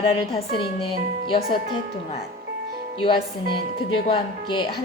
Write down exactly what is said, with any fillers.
나라를 다스리는 여섯 해 동안 요아스는 그들과 함께